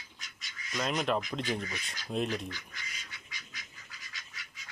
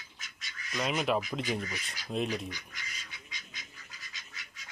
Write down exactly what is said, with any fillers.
Climate அப்படி change போச்சு, வெயில் அடிக்குது.